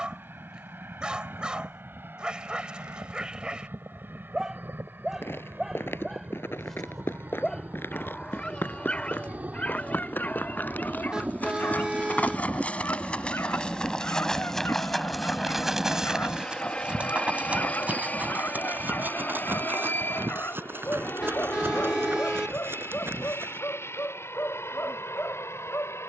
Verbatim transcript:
(no speech)